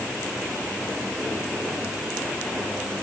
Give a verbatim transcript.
(no speech)